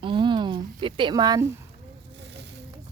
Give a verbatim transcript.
Hmm, pitik man.